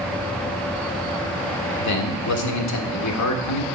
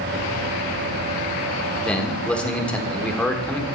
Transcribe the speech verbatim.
Then, listening intently, we heard him